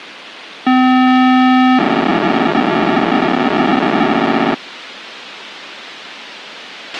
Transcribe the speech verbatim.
(no speech)